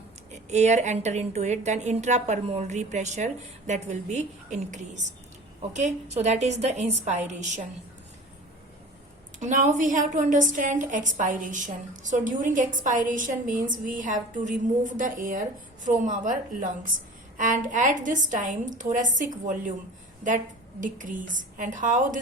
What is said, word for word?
air enter into it, then intrapulmonary pressure that will be increased. Okay, so that is the inspiration. Now we have to understand expiration. So during expiration means we have to remove the air from our lungs, and at this time thoracic volume that decrease. And how this